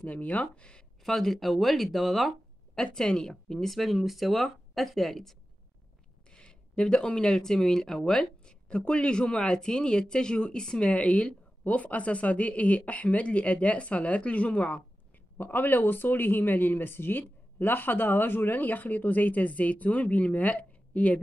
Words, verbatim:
الإسلامية. الفرض الأول للدورة الثانية بالنسبة للمستوى الثالث. نبدأ من التمرين الأول. ككل جمعة يتجه إسماعيل رفقة صديقه أحمد لأداء صلاة الجمعة، وقبل وصولهما للمسجد لاحظ رجلا يخلط زيت الزيتون بالماء ليبيع